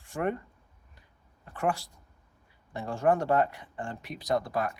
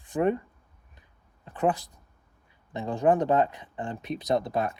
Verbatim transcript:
through, across, then goes round the back and then peeps out the back